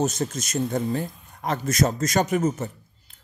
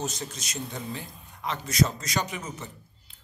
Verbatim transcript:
उससे क्रिश्चियन धर्म में आर्क बिशप बिशप से भी ऊपर